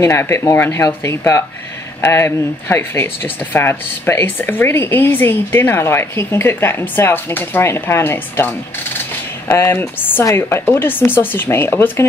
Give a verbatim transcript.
you know, a bit more unhealthy, but um, hopefully it's just a fad. But it's a really easy dinner. Like, he can cook that himself and he can throw it in a pan and it's done. Um, so I ordered some sausage meat. I was going to